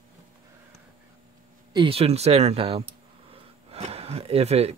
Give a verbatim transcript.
Eastern Standard Time. If it